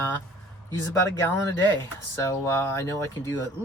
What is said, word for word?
Uh, use about a gallon a day, so uh, I know I can do at